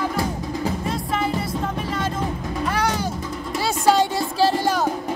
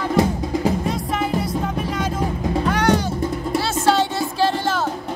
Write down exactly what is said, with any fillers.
This side is Tamil Nadu and this side is Kerala.